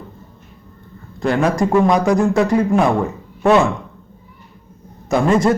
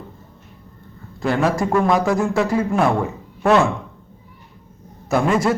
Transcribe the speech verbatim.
તો એનાથી કોઈ માતાજીને તકલીફ ના હોય. પણ તમે જે